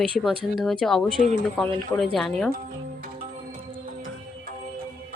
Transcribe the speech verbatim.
বেশি পছন্দ হয়েছে অবশ্যই কিন্তু কমেন্ট করে জানিও।